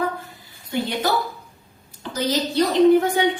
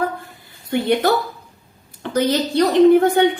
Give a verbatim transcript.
तो ये तो तो ये क्यों यूनिवर्सल